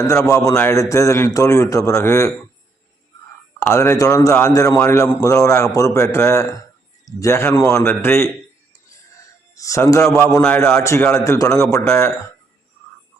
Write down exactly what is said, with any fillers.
சந்திரபாபு நாயுடு தேர்தலில் தோல்வியுற்ற பிறகு அதனைத் தொடர்ந்து ஆந்திர மாநில முதல்வராக பொறுப்பேற்ற ஜெகன்மோகன் ரெட்டி சந்திரபாபு நாயுடு ஆட்சி காலத்தில் தொடங்கப்பட்ட